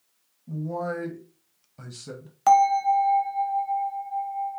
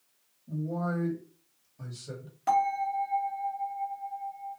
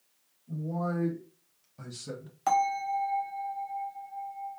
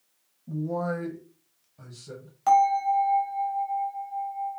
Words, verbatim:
"Why," I said.